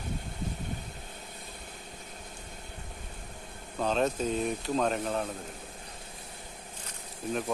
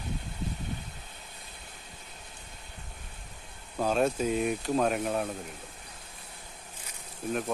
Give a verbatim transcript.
നിറയെ തേക്ക് മരങ്ങളാണ് ഇതിലുള്ളത്. പിന്നെ